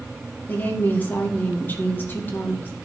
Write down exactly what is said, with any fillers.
They gave me a side name which means two tongues.